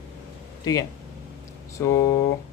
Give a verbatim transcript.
ठीक है। सो